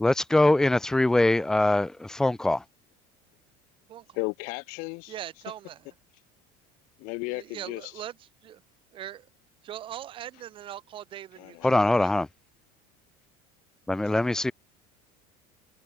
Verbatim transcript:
Let's go in a three-way uh, phone call. No captions? Yeah, tell them that. Maybe I could yeah, just... let's... Er, so I'll end and then I'll call David. Hold on, hold on, hold on. Let me, let me see.